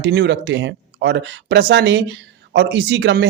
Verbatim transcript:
Continue रखते हैं। और प्रसा ने और इसी क्रम में